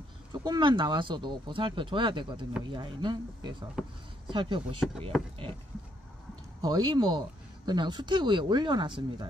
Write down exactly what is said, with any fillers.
조금만 나왔어도 보살펴 줘야 되거든요, 이 아이는. 그래서 살펴보시고요. 예. 거의 뭐 그냥 수태 위에 올려놨습니다.